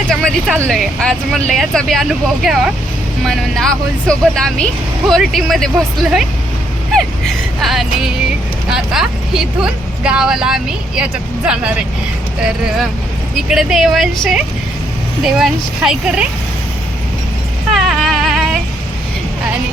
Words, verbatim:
त्याच्यामध्ये चाललोय आज, म्हणलं याचा बी अनुभव घ्यावा म्हणून आहोत सोबत आम्ही फोर्टीमध्ये बसलोय आणि आता इथून गावाला आम्ही याच्यात जाणार आहे. तर इकडे देवांश आहे, देवांश हाय कर रे, हाय. आणि